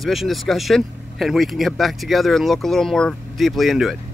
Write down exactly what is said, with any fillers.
mission discussion, and we can get back together and look a little more deeply into it.